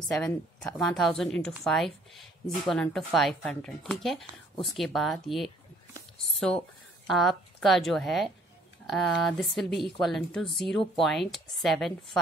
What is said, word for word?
Seven one thousand into five is equal to five hundred, ठीक है। उसके बाद ये सो आपका जो है this will be equal to zero point seven five